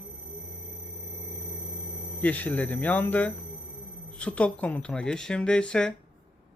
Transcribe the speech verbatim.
Yeşillerim yandı. Stop komutuna geçtiğimde ise